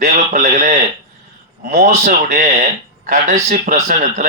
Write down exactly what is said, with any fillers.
தேவ பிள்ளைகளே, மோசேவுடைய கடைசி பிரசங்கத்துல